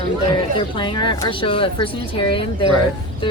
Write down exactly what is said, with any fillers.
Um, they're they're playing our, our show at First Unitarian. They're, right. they're